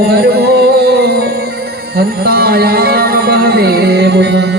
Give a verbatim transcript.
हंताया बहवे